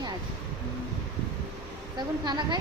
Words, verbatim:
आज सगुन खाना खाई